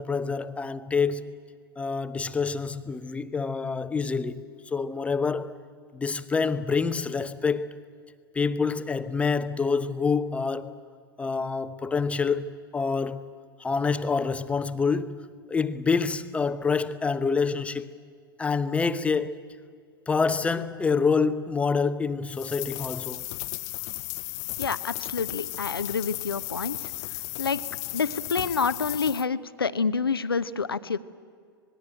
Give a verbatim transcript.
pressure and takes uh, discussions we, uh, easily. So, moreover, discipline brings respect. People admire those who are uh, potential or honest or responsible. It builds uh, trust and relationship and makes a person a role model in society also. Yeah, absolutely. I agree with your points. Like, discipline not only helps the individuals to achieve